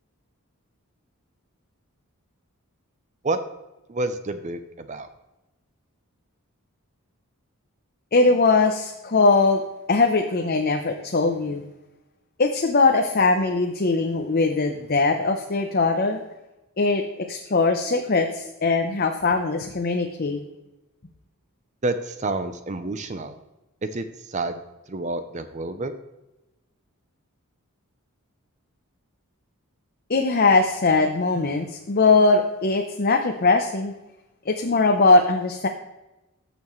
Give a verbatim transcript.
What was the book about? It was called Everything I Never Told You. It's about a family dealing with the death of their daughter. It explores secrets and how families communicate. That sounds emotional. Is it sad throughout the whole book? It has sad moments, but it's not depressing. It's more about understanding